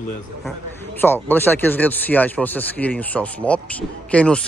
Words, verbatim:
Beleza. Pessoal, vou deixar aqui as redes sociais para vocês seguirem o Celso Lopes. Quem não